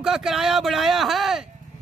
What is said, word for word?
का किराया बढ़ाया है।